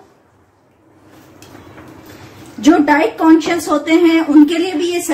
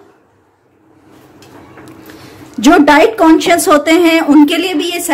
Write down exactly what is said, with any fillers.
जो diet conscious होते हैं उनके लिए भी ये